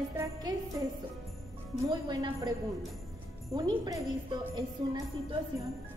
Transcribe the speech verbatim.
¿Qué es eso? Muy buena pregunta. Un imprevisto es una situación